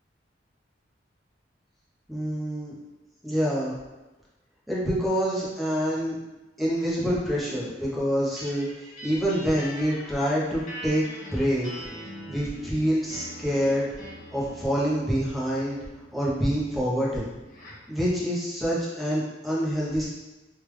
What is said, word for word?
Mm, yeah, it because an invisible pressure because uh, even when we try to take break, we feel scared of falling behind or being forgotten, which is such an unhealthy